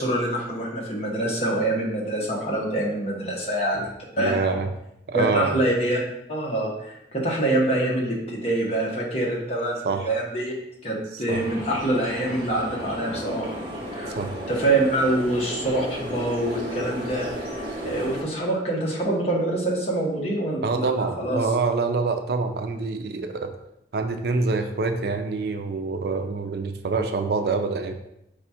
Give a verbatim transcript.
اللي احنا واحنا في المدرسة وأيام المدرسة وحلاوة أيام المدرسة، يعني أنت فاهم. اه كانت اه أحلى أيام. آه كانت أحلى أيام بقى أيام الابتدائي بقى، فاكر أنت بقى صح الأيام دي كانت صح من أحلى الأيام اللي عدت عليا بصراحة. صح. أنت فاهم بقى، والصحبة والكلام ده. آه، وأنت أصحابك كان أصحابك بتوع المدرسة لسه موجودين اه ولا طبعا خلاص؟ اه لا لا لا طبعا عندي آه، عندي اتنين زي اخواتي يعني، وما بنتفرقش عن بعض ابدا يعني.